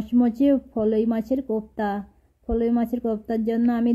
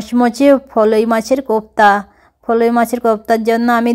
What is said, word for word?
মচমচে ফলই মাছের কোপ্তা। ফলই মাছের কোপ্তার জন্য আমি